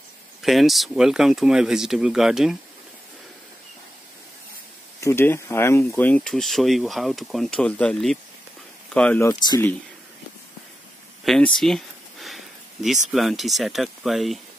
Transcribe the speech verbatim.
Friends, welcome to my vegetable garden. Today I am going to show you how to control the leaf curl of chili. Friends, see, this plant is attacked by